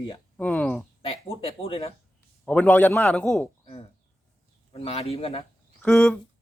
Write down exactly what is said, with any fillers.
อ่ะอืมแตะปุ๊ดแตะปุ๊ดเลยนะอ๋อเป็นวาวยันมาทั้งคู่เออมันมาดีเหมือนกันนะคือ